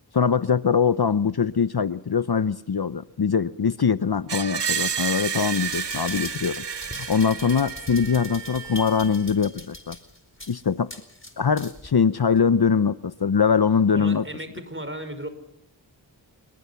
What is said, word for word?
Sonra bakacaklar o tamam bu çocuk iyi çay getiriyor. Sonra viskici olacak. Diyecek viski getir lan falan yapacaklar. Sana böyle tamam diyeceksin abi getiriyorum. Ondan sonra seni bir yerden sonra kumarhane müdürü yapacaklar. İşte tam her şeyin çaylığın dönüm noktasıdır. Level onun dönüm Hemen noktası. emekli kumarhane müdürü